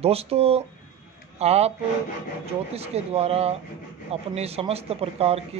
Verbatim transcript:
दोस्तों, आप ज्योतिष के द्वारा अपने समस्त प्रकार की